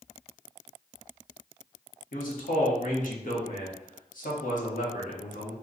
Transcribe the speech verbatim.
He was a tall, rangy-built man, supple as a leopard and with a